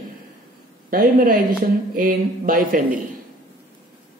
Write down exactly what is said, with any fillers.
Dimerization in biphenyl.